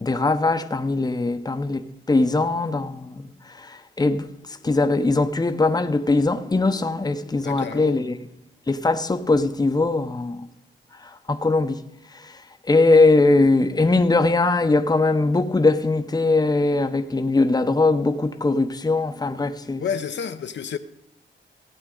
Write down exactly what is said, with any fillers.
des ravages parmi les, parmi les paysans. Dans, et ce qu'ils avaient, ils ont tué pas mal de paysans innocents, et ce qu'ils ont D'accord. appelé les, les falso positivo en, en Colombie. Et, et mine de rien, il y a quand même beaucoup d'affinités avec les milieux de la drogue, beaucoup de corruption, enfin bref, c'est... Ouais, c'est ça, parce que c'est